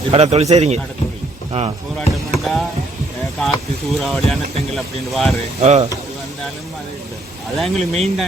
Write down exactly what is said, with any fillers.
கடை தொழில் செய்றீங்க? போராட்டம் பண்ணா காற்று சூறாவளி அனர்த்தங்கள் அப்படின்னு வாரு அது வந்தாலும் அது அதான் எங்களுக்கு மெயின் தான்.